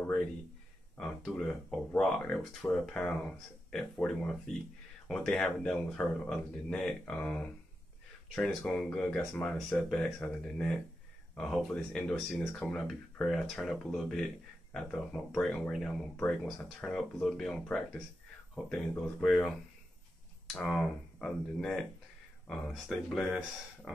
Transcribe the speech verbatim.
already um, threw the, a rock that was twelve pounds at forty-one feet. One thing I haven't done with hurdle other than that. Um, training's going good, got some minor setbacks other than that. Uh, hopefully this indoor season is coming up, be prepared. I turn up a little bit after my break. I'm right now, I'm on break. Once I turn up a little bit on practice, hope things goes well. Um, other than that, uh, stay blessed.